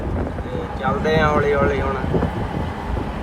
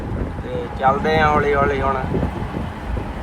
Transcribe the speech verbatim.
ਤੇ ਚੱਲਦੇ ਆ ਹੌਲੀ ਹੌਲੀ ਹੁਣ।